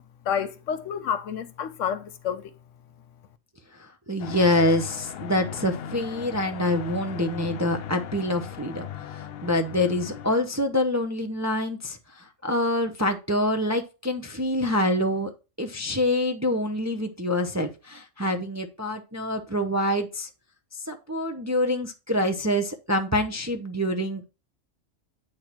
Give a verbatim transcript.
ties personal happiness and self discovery. Yes, that's a fair, and I won't deny the appeal of freedom. But there is also the lonely lines uh, factor, like can feel hollow if shared only with yourself. Having a partner provides support during crisis, companionship during